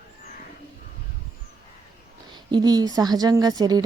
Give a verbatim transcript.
ఇది సహజంగా శరీరం